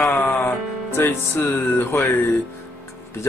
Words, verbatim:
那这一次会比较